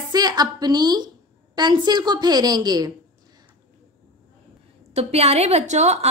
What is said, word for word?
ऐसे अपनी पेंसिल को फेरेंगे। तो प्यारे बच्चों,